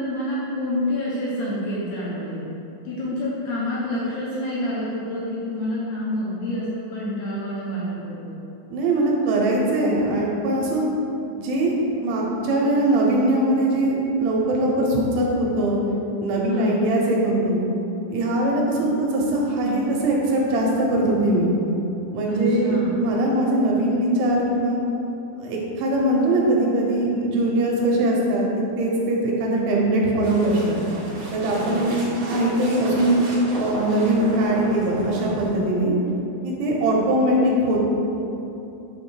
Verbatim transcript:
तर तुम्हाला कोणते असे संकेत जाणवले, की तुमच्या कामात लक्षच नाही लागत होतं, की तुम्हाला काम अगदी असं कंटाळवाणं वाटत होतं? नाही मला करायचंय आणि पण असं जे मागच्या वेळेला नाविन्यामध्ये जे लवकर-लवकर सुचत होतं, नवीन हां. आयडियाज येत होते. ह्यावेळेला कसं होतं जसं आहे तसं एक्सेप्ट जास्त करत होते मी. म्हणजे अच्छा. मला माझे नवीन विचार किंवा एखादा म्हणतो ना कधी-कधी ज्युनियर्स कसे असतात, ते तेच-तेच एखादा टेम्प्लेट फॉलो करतात. तर आपण काहीतरी अजून अ, नवीन ॲड केलं अशा पद्धतीने, की ते ऑटोमॅटिक होतं.